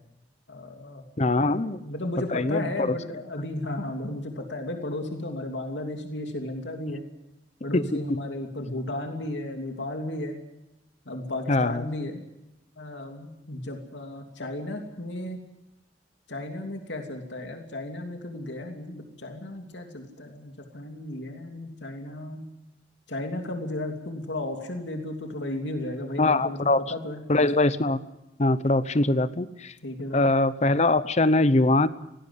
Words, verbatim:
हाँ, मतलब मुझे पता ही पता है है बट पड़ोसी। अभी, हाँ हाँ, वो मुझे पता है भाई, पड़ोसी तो हमारे बांग्लादेश भी है, श्रीलंका भी है, पड़ोसी हमारे ऊपर भूटान भी है, नेपाल भी है, अब पाकिस्तान हाँ भी है। अ, जब अ, चाइना में, चाइना में क्या चलता है यार, चाइना में कभी गया नहीं, पर चाइना में क्या चलता है, जापान भी है, चाइना, चाइना का मुझे यार तुम थोड़ा ऑप्शन दे दो तो थोड़ा इजी हो जाएगा भाई, हाँ मेरे हाँ, को थोड़ा मतलब पता ऑप्शन, तो है। थोड़ा इस बार इसमें हाँ थोड़ा ऑप्शन हो जाते हैं। ठीक है भाई। अ, पहला ऑप्शन है युआन।